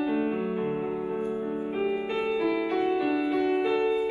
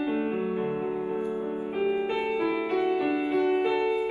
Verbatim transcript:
(no speech)